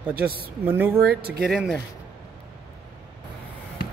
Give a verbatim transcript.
but just maneuver it to get in there.